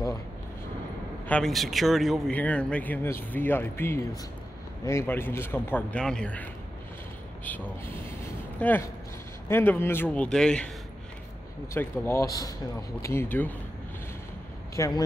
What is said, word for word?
Uh, having security over here and making this V I P is anybody can just come park down here. So, eh, end of a miserable day. We'll take the loss. You know, what can you do? Can't win.